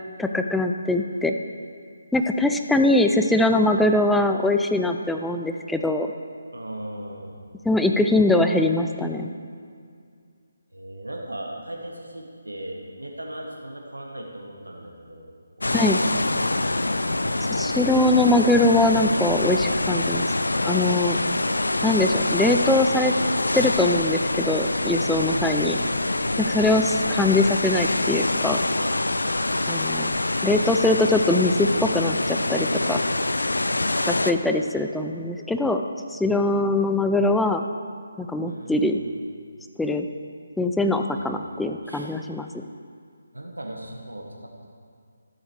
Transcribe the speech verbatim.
高くなっていって、なんか確かにスシローのマグロは美味しいなって思うんですけど、でも行く頻度は減りましたね。はい。スシローのマグロはなんか美味しく感じます。あの、なんでしょう。冷凍されてると思うんですけど、輸送の際に。なんかそれを感じさせないっていうか、あの、冷凍するとちょっと水っぽくなっちゃったりとかがついたりすると思うんですけど、スシローのマグロはなんかもっちりしてる新鮮なお魚っていう感じがしますね。